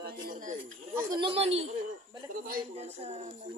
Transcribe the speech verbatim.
Ako naman eh. Balik mo yan sa...